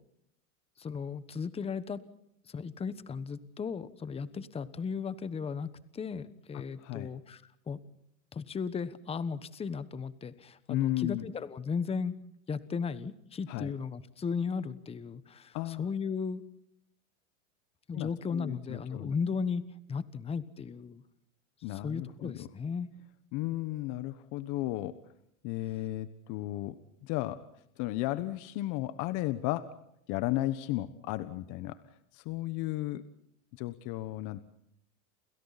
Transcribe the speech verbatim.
その続けられたそのいっかげつかんずっとそのやってきたというわけではなくて、えーと、はい。もう途中で、ああ、もうきついなと思って、あの、気が付いたらもう全然やってない日っていうはい。のが普通にあるっていう、ああ、そういう状況なので、そういう状あの、況だ。運動になってないっていう、そういうなるところですほど。ね。うーん、なるほど。えっと、じゃあ、そのやる日もあれば、やらない日もあるみたいな、そういう状況なん